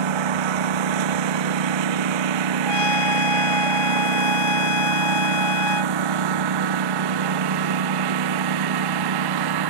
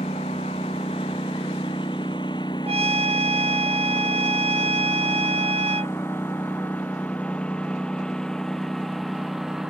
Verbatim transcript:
(no speech)